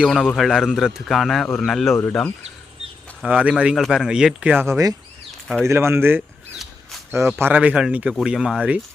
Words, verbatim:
உணவுகள் அருந்துறதுக்கான ஒரு நல்ல ஒரு இடம். அதே மாதிரி இங்கே பாருங்கள், இயற்கையாகவே இதில் வந்து பறவைகள் நிற்கக்கூடிய மாதிரி